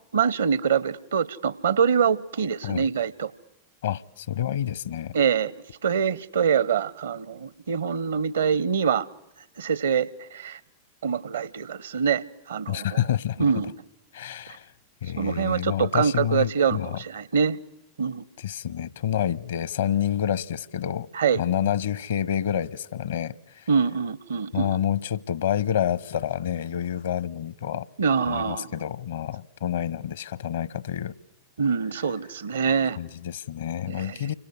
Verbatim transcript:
マンションに比べると、ちょっと間取りは大きいですね、はい、意外と。あ、それはいいですね。えー、一部屋一部屋があの日本のみたいにはせせこまくないというかですね、あの、なるほど。うん、その辺はちょっと感覚が違うのかもしれないね。うん、ですね。都内でさんにん暮らしですけど、はい、まあ、ななじゅう平米ぐらいですからね。うんうんうんうん、まあもうちょっと倍ぐらいあったらね、余裕があるのにとは思いますけど、まあ都内なんで仕方ないかという、うん、そうですね。感じですね。まあ、イギリス